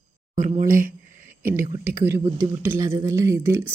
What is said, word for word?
ഓർമ്മോളെ എൻ്റെ കുട്ടിക്ക് ഒരു ബുദ്ധിമുട്ടില്ലാതെ നല്ല രീതിയിൽ